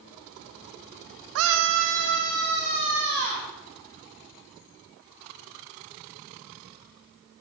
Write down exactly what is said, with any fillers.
(no speech)